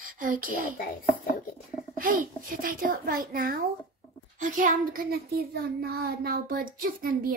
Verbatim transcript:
Okay. That is so good. Hey, should I do it right now? Okay, I'm gonna see it on uh, now, but just gonna be